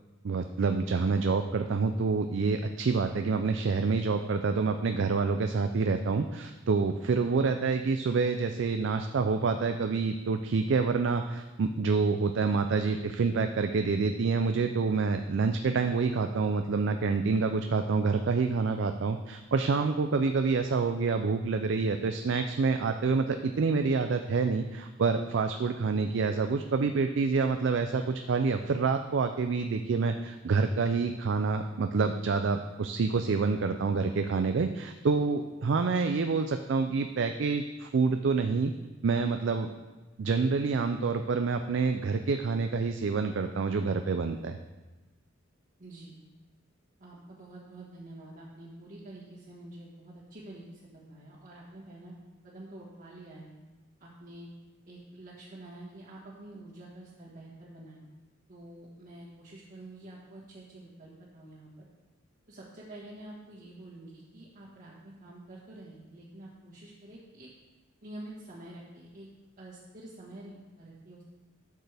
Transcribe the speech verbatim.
मतलब जहाँ मैं जॉब करता हूँ तो ये अच्छी बात है कि मैं अपने शहर में ही जॉब करता तो मैं अपने घर वालों के साथ ही रहता हूँ। तो फिर वो रहता है कि सुबह जैसे नाश्ता हो पाता है कभी तो ठीक है, वरना उम, जो होता है माताजी टिफ़िन पैक करके दे देती हैं मुझे, तो मैं लंच के टाइम वही खाता हूँ, मतलब ना कैंटीन का कुछ खाता हूँ, घर का ही खाना खाता हूँ। और शाम को कभी-कभी ऐसा हो गया भूख लग रही है तो स्नैक्स में आते हुए, मतलब इतनी मेरी आदत है नहीं, पर फ़ास्ट फ़ूड खाने की ऐसा कुछ, कभी पेटीज़ या मतलब ऐसा कुछ खा लिया। फिर रात को आके भी देखिए मैं घर का ही खाना, मतलब ज़्यादा उसी को सेवन करता हूँ घर के खाने का ही। तो हाँ, मैं ये बोल सकता हूँ कि पैकेज फूड तो नहीं, मैं मतलब जनरली आम तौर पर मैं अपने घर के खाने का ही सेवन करता हूँ जो घर पे बनता है। आपका बहुत-बहुत धन्यवाद। आपने पूरी तरीके से मुझे बहुत अच्छी तरीके से बताया और आपने पहला कदम तो उठा लिया है। आपने एक लक्ष्य बनाया कि आप अपनी ऊर्जा का स्तर बेहतर बनाएँ। तो मैं कोशिश करूँगी कि आपको अच्छे-अच्छे विकल्प बताऊँ यहाँ पर। तो सबसे पहले मैं आपको ये बोलूँगी कि आप रात में काम कर तो रहे हैं, लेकिन आप कोशिश करें कि एक नियमित समय रखें, एक अ, स्थिर समय र रखिए उस